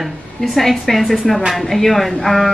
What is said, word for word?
Yung sa expenses naman, ayun, uh,